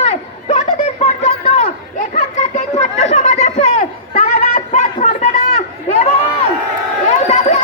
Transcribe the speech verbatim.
ততদিন পর্যন্ত এখানকার যে ছাত্র সমাজ আছে তারা রাজপথ ছাড়বে না এবং এই দাবি